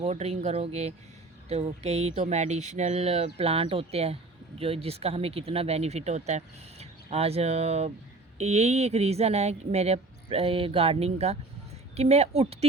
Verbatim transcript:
Watering करोगे तो कई तो मेडिसिनल प्लांट होते हैं जो जिसका हमें कितना बेनिफिट होता है। आज यही एक रीज़न है मेरे गार्डनिंग का कि मैं उठती